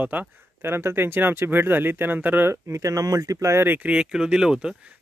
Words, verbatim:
होता. त्यानंतर त्यांची आमची भेट झाली. त्यानंतर मी त्यांना मल्टीप्लायर एकरी एक किलो दिलं होतं.